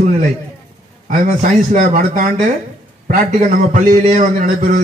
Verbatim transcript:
சூழ்நிலை. அது மாதிரி சயின்ஸ் லேப் அடுத்த ஆண்டு பிராக்டிக்கல் நம்ம பள்ளியிலேயே வந்து நடைபெறுவது